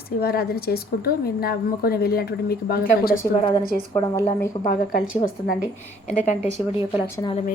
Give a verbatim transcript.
శివారాధన చేసుకుంటూ మీరు నమ్ముకొని వెళ్ళినటువంటి మీకు బాగా కూడా శివారాధన చేసుకోవడం వల్ల మీకు బాగా కలిసి వస్తుందండి. ఎందుకంటే శివుడి యొక్క లక్షణాలు